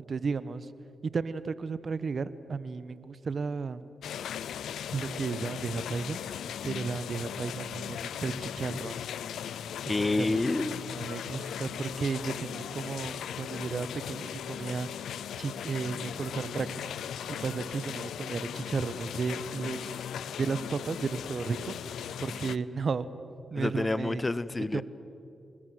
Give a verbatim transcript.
Entonces, digamos, y también otra cosa para agregar, a mí me gusta la, lo que es la bandeja paisa, pero la bandeja paisa no me gusta el chicharrón. ¿Qué? No me gusta porque yo tengo como, cuando yo era pequeño y comía, chi- eh, me colocaron brackets. Y pasa que yo no me comía los chicharrones de, de, de las papas, de los todo rico, porque no, me, Eso ro- tenía mucha me, me sensibilidad.